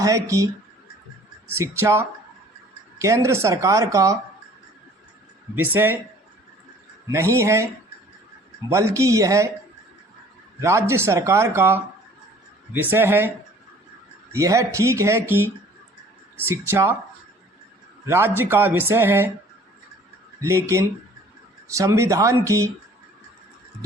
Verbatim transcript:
है कि शिक्षा केंद्र सरकार का विषय नहीं है, बल्कि यह राज्य सरकार का विषय है। यह ठीक है कि शिक्षा राज्य का विषय है, लेकिन संविधान की